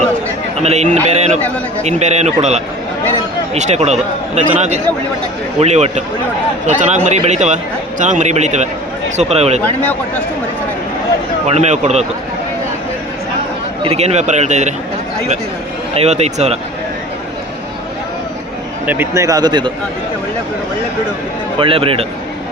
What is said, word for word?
ಆಮೇಲೆ ಇನ್ನು ಬೇರೆ ಏನು ಇನ್ನು ಬೇರೆ ಏನು ಕೊಡೋಲ್ಲ, ಇಷ್ಟೇ ಕೊಡೋದು. ಅಂದರೆ ಚೆನ್ನಾಗಿ ಉಳ್ಳಿ ಒಟ್ಟು ಸೊ ಚೆನ್ನಾಗಿ ಮರಿ ಬೆಳಿತವೆ, ಚೆನ್ನಾಗಿ ಮರಿ ಬೆಳಿತವೆ, ಸೂಪರಾಗಿ ಬೆಳೀತವೆ. ಒಣಮೇವು ಕೊಡಬೇಕು. ಇದಕ್ಕೇನು ವ್ಯಾಪಾರ ಹೇಳ್ತಾಯಿದ್ರಿ? ಐವತ್ತೈದು ಸಾವಿರ. ಅಂದರೆ ಬಿತ್ತನೆಗೆ ಆಗುತ್ತೆ ಇದು, ಒಳ್ಳೆ ಬ್ರೀಡು.